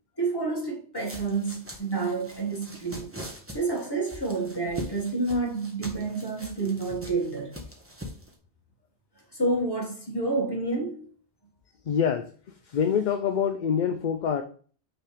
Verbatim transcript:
They follow strict patterns, diet, and discipline. The success shows that trusting art depends on skill, not gender. So, what's your opinion? Yes, when we talk about Indian folk art,